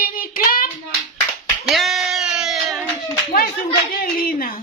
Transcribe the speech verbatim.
Baby clap. Yeah. Where's Angelina?